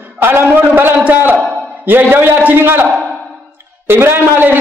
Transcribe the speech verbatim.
ala molu balantala ye jawya tilingala ibrahim alayhi